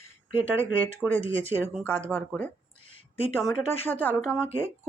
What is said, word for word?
গ্রেটারে great করে দিয়েছি এরকম কাঁধবার করে। এই টমেটোটার সাথে আলুটা আমাকে